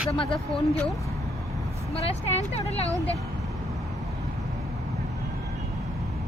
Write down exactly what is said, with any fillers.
तर माझा फोन घेऊन मला स्टँड तेवढं लावून द्या.